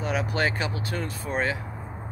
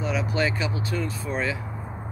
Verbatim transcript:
Thought I'd play a couple tunes for you.